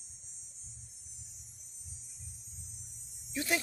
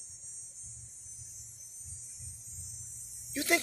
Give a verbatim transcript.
You think